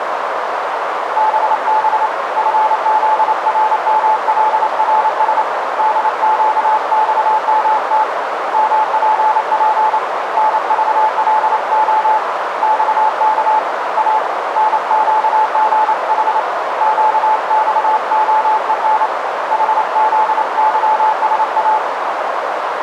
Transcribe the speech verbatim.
(no speech)